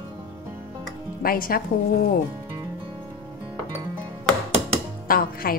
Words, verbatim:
ใบชะพูตอกไข่